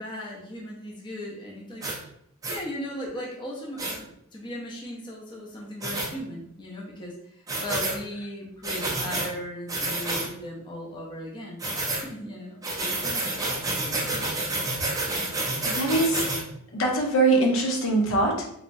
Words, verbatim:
bad, human is good, and it's like, yeah, you know, like like also to be a machine is also something very human, you know, because well, we create patterns and we do them all over again, you know. That is, that's a very interesting thought,